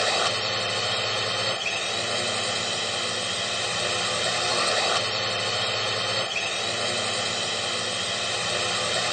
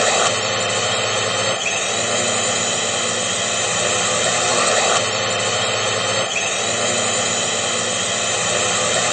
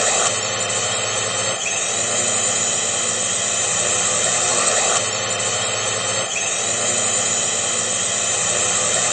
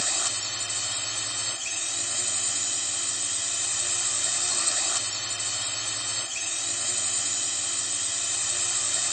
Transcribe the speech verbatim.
(no speech)